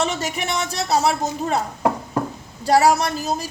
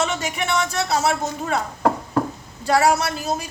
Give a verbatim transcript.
চলো দেখে নেওয়া যাক আমার বন্ধুরা যারা আমার নিয়মিত